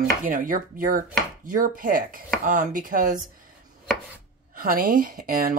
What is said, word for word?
you know, your, your, your pick, um, because honey and